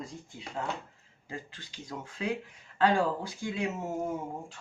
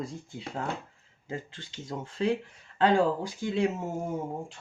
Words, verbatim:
positif hein, de tout ce qu'ils ont fait. Alors, où est-ce qu'il est mon